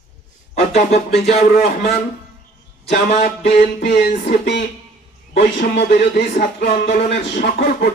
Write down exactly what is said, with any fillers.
অধ্যাপক মিজানুর রহমান জামাত, BNP, NCP, বৈষম্য বিরোধী ছাত্র আন্দোলনের সকল